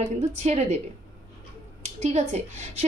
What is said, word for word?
কিন্তু ছেড়ে দেবে, ঠিক আছে।